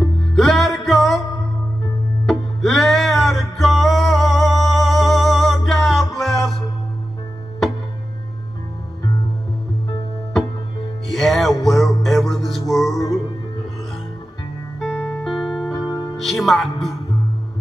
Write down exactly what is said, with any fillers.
Let it go. Let it go. God bless her. Yeah, wherever in this world she might be.